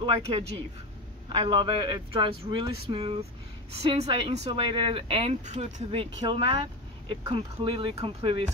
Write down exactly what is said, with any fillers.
like a Jeep. I love it. It drives really smooth. Since I insulated and put the kill mat, it completely completely